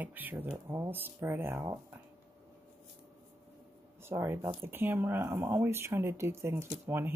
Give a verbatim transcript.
Make sure they're all spread out. Sorry about the camera. I'm always trying to do things with one hand.